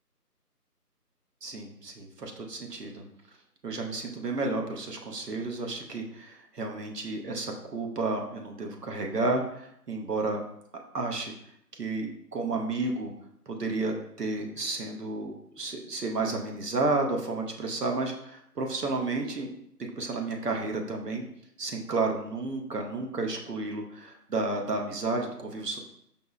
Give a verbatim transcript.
Sim, sim, faz todo sentido. Eu já me sinto bem melhor pelos seus conselhos. Eu acho que realmente essa culpa eu não devo carregar, embora a ache que como amigo poderia ter sendo ser ser mais amenizado a forma de expressar, mas profissionalmente tenho que pensar na minha carreira também, sem claro, nunca, nunca excluí-lo da da amizade, do convívio so